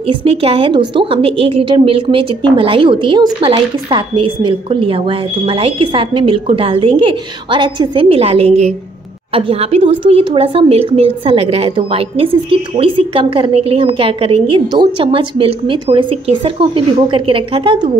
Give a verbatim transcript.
इसमें क्या है दोस्तों, हमने एक लीटर मिल्क में जितनी मलाई होती है उस मलाई के साथ में इस मिल्क को लिया हुआ है। तो मलाई के साथ में मिल्क को डाल देंगे और अच्छे से मिला लेंगे। अब यहाँ पे दोस्तों ये थोड़ा सा मिल्क मिल्क सा लग रहा है, तो वाइटनेस इसकी थोड़ी सी कम करने के लिए हम क्या करेंगे, दो चम्मच मिल्क में थोड़े से केसर को भी भिगो करके रखा था, तो वो